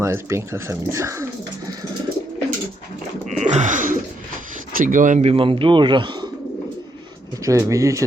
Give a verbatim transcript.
No, jest piękna samica. Tych gołębi mam dużo. Tutaj widzicie,